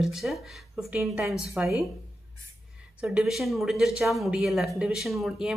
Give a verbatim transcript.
fifteen times five. So division முடிஞ்சிருச்சா முடியல. division